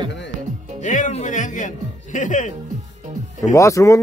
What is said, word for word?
Bos rumah